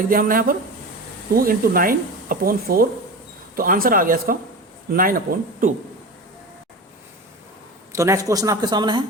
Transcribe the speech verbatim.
दिया हमने यहाँ पर two into nine upon four, तो आंसर आ गया इसका नाइन अपॉन टू। तो नेक्स्ट क्वेश्चन आपके सामने है,